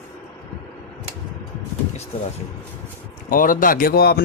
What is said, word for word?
इस तरह से। और धागे को आपने